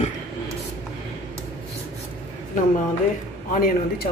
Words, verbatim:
நம்ம வந்து ஆனியன் வந்து